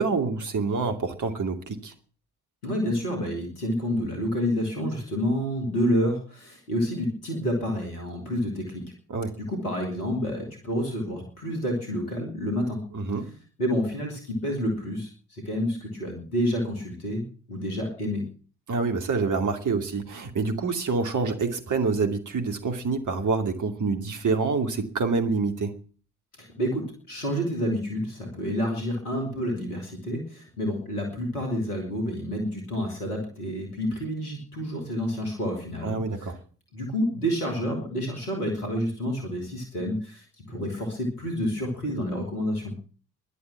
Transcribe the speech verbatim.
ou c'est moins important que nos clics? Oui, bien sûr, bah, ils tiennent compte de la localisation justement, de l'heure et aussi du type d'appareil, hein, en plus de tes clics. Ah ouais. Du coup, par exemple, bah, tu peux recevoir plus d'actu locales le matin. Mmh. Mais bon, au final, ce qui pèse le plus, c'est quand même ce que tu as déjà consulté ou déjà aimé. Ah oui, bah ça j'avais remarqué aussi. Mais du coup, si on change exprès nos habitudes, est-ce qu'on finit par voir des contenus différents ou c'est quand même limité? Bah, écoute, changer tes habitudes, ça peut élargir un peu la diversité, mais bon, la plupart des algos, bah, ils mettent du temps à s'adapter, et puis ils privilégient toujours tes anciens choix au final, Ah hein. oui, d'accord. Du coup, des chercheurs, des chercheurs bah, ils travaillent justement sur des systèmes qui pourraient forcer plus de surprises dans les recommandations.